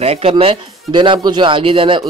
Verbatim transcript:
Track करना है। Then आपको जो आगे जाना है